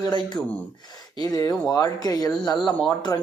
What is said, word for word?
கிடைக்கும். இது வாழ்க்கையில் நல்ல மாற்றங்கள்